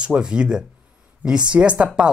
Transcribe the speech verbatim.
sua vida. E se esta palavra